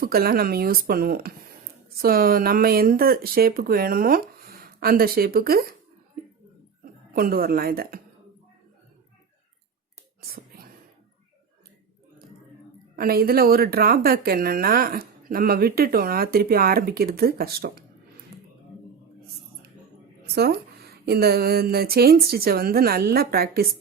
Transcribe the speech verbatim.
ஷேப்புக்கெல்லாம் நம்ம யூஸ் பண்ணுவோம். ஸோ நம்ம எந்த ஷேப்புக்கு வேணுமோ அந்த ஷேப்புக்கு கொண்டு வரலாம் இதை. ஆனால் இதில் ஒரு ட்ராபேக் என்னென்னா, நம்ம விட்டுட்டோம்னா திருப்பி ஆரம்பிக்கிறது கஷ்டம். ஸோ இந்த செயின் ஸ்டிச்சை வந்து நல்லா ப்ராக்டிஸ்